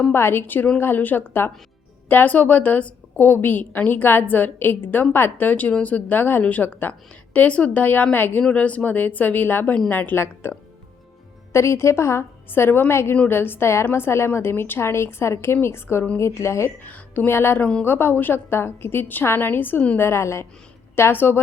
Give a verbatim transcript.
बारीक चिरून घालू शकता। त्यासोबतच कोबी आणि गाजर एकदम पातळ चिरून सुद्धा घालू शकता, ते सुद्धा या मॅगी नूडल्समध्ये चवीला भन्नाट लागतं। तर इथे पहा, सर्व मॅगी नूडल्स तयार मसाल्यामध्ये मी छान एकसारखे मिक्स करून घेतले आहेत। तुम्ही याला रंग पाहू शकता, किती छान आणि सुंदर आलाय। त्यासोबत